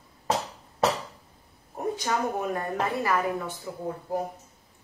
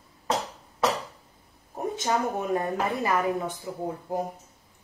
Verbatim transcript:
Cominciamo con marinare il nostro polpo.